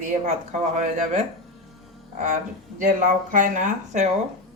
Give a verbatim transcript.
দিয়ে ভাত খাওয়া হয়ে যাবে। আর যে লাউ খায় না সেও